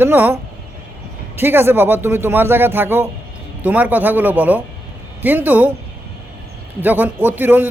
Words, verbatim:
জন্য ঠিক আছে বাবা, তুমি তোমার জায়গায় থাকো, তোমার কথাগুলো বলো, কিন্তু যখন অতিরঞ্জিত